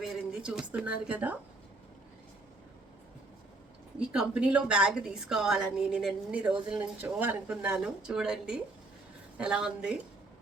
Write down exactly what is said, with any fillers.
వేరింది చూస్తున్నారు కదా. ఈ కంపెనీలో బ్యాగ్ తీసుకోవాలని నేను ఎన్ని రోజుల నుంచో అనుకున్నాను. చూడండి ఎలా ఉంది.